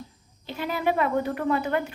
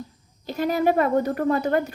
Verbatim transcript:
এখানে আমরা পাবো দুটো মতবাদ